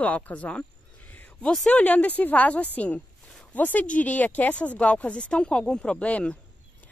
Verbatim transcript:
glaucas, ó. Você olhando esse vaso assim, você diria que essas glaucas estão com algum problema?